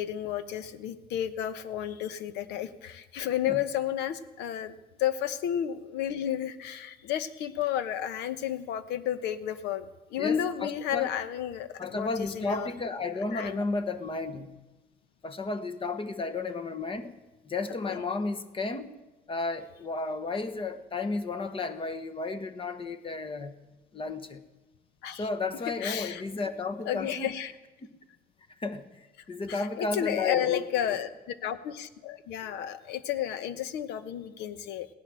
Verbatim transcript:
wearing watches, we take our phone to see the time. If whenever someone asks, uh, the first thing we'll just keep our hands in pocket to take the phone, even Yes, though first we of are all, having uh, first of all, watches this in our topic uh, I don't hand. remember that mind. First of all, this topic is I don't remember mind. Just my Okay. mom is came. Uh, wh- why is uh, time is one o'clock? Why why did not eat uh, lunch? So that's why oh this is a topic also. Okay. This is a topic It's a, also. uh, like uh, the topics. Yeah, it's a uh, interesting topic we can say.